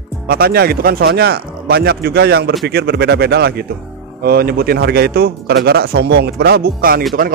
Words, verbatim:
Makanya gitu kan, soalnya banyak juga yang berpikir berbeda-beda lah gitu, e, nyebutin harga itu gara-gara sombong gitu, padahal bukan gitu kan.